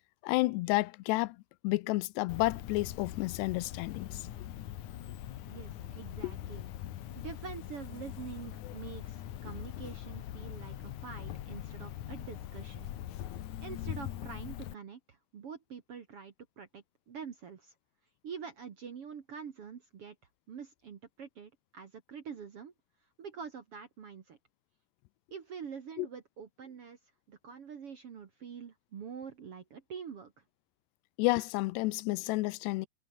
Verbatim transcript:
And that gap becomes the birthplace of misunderstandings. Yes, exactly. Defensive listening makes communication feel like a fight instead of a discussion. Instead of trying to connect, both people try to protect themselves. Even a genuine concerns get misinterpreted as a criticism because of that mindset. If we listened with openness, the conversation would feel more like a teamwork. Yeah, sometimes misunderstanding